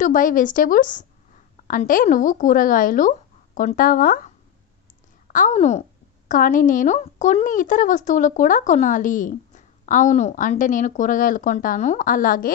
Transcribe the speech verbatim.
To buy vegetables అంటే నువ్వు కూరగాయలు కొంటావా? అవును, కానీ నేను కొన్ని ఇతర వస్తువులు కూడా కొనాలి. అవును అంటే నేను కూరగాయలు కొంటాను, అలాగే